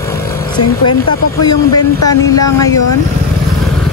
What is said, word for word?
fifty pa po yung benta nila ngayon.